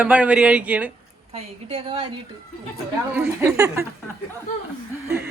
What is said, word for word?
പഴംപൊരി കഴിക്കാണ്. കൈ കിട്ടിയൊക്കെ വാരിയിട്ടു.